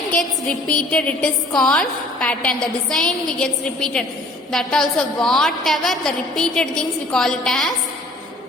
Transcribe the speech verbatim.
gets repeated, it is called pattern. The design we gets repeated. That also, whatever the repeated things we call it as